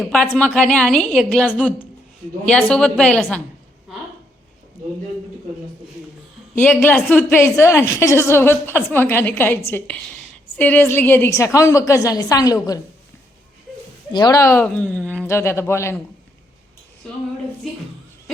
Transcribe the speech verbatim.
पाच मखाने आणि एक ग्लास दूध यासोबत प्यायला सांग. एक ग्लास दूध प्यायचं आणि त्याच्यासोबत पाच मखाने खायचे. सिरियसली घे दीक्षा, खाऊन बघ कसं झाले, सांग लवकर. एवढा जाऊ दे आता बोलाय नको.